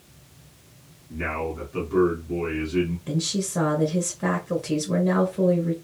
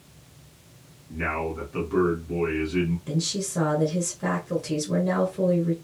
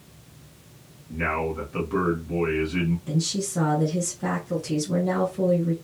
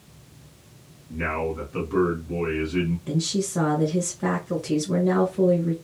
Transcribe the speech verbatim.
Now that the bird boy is in... Then she saw that his faculties were now fully recovered.